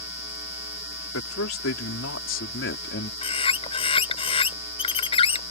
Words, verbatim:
At first they do not submit, and